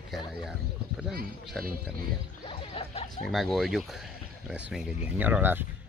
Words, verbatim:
kell eljárnunk. De szerintem igen. Ezt még megoldjuk. Lesz még egy ilyen nyaralás.